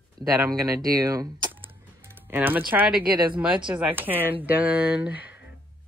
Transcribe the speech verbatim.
that I'm gonna do. And I'm gonna try to get as much as I can done